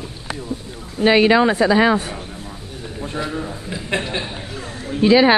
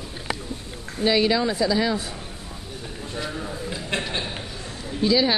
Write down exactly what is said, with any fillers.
No, you don't. It's at the house. You did have